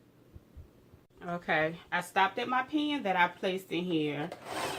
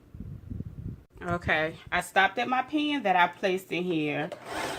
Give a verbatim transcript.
Okay, I stopped at my pen that I placed in here.